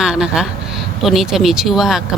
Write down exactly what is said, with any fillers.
มากนะคะตัวนี้จะมีชื่อว่าก